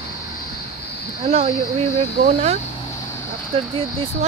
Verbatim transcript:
Ano, you, we will go na after this one.